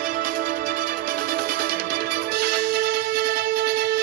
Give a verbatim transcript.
(no speech)